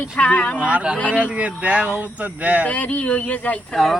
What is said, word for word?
দেখ অবস্থা দেখ দেরি হয়ে যাইছে